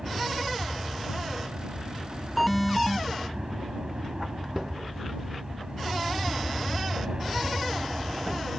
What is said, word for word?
(no speech)